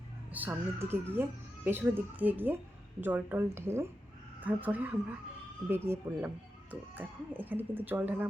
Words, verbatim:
সামনের দিকে গিয়ে পেছনের দিক দিয়ে গিয়ে জল টল ঢেলে তারপরে আমরা বেরিয়ে পড়লাম। তো দেখো এখানে কিন্তু জল ঢালা